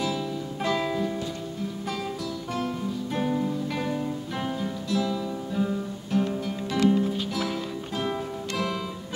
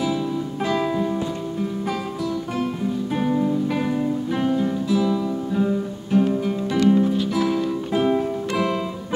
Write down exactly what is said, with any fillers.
(no speech)